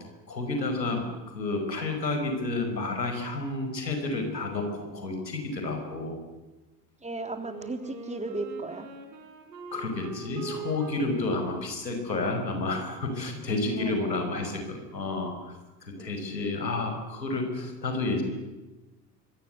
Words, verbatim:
거기다가 그 팔각이든 마라 향채들을 다 넣고 거의 튀기더라고. 예, 아마 돼지 기름일 거야. 그러겠지. 소기름도 아마 비쌀 거야. 아마 돼지 기름으로 아마 했을 거야. 어, 그 돼지, 아, 그거를, 나도 예,